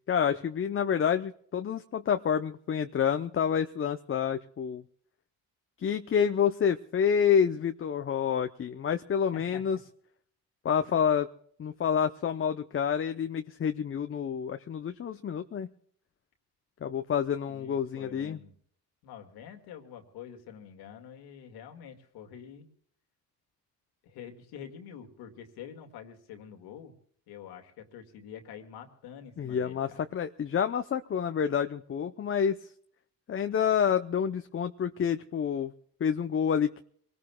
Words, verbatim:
Cara, acho que vi, na verdade, todas as plataformas que eu fui entrando, tava esse lance lá, tipo, que que você fez, Vitor Roque? Mas pelo menos, para falar, não falar só mal do cara, ele meio que se redimiu no, acho que nos últimos minutos, né? Acabou fazendo um E golzinho foi ali. no noventa e alguma coisa, se eu não me engano, e realmente foi. Red- se redimiu, porque se ele não faz esse segundo gol, eu acho que a torcida ia cair matando em cima Ia dele, cara. massacrar. Já massacrou, na verdade, um pouco, mas ainda deu um desconto porque, tipo, fez um gol ali